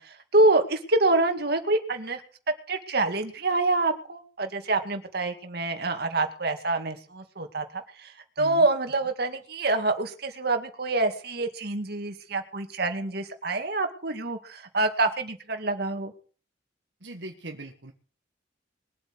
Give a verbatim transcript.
तो इसके दौरान जो है कोई अनएक्सपेक्टेड चैलेंज भी आया आपको? अ, जैसे आपने बताया कि मैं अ, रात को ऐसा महसूस होता था। तो हुँ, मतलब होता है ना कि अ, उसके सिवा भी कोई ऐसी चेंजेस या कोई चैलेंजेस आए आपको जो अ, काफ़ी डिफिकल्ट लगा हो? जी देखिए, बिल्कुल।